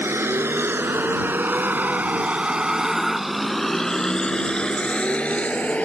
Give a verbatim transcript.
(no speech)